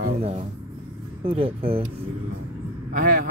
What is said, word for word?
You know. Who that, cuz? I had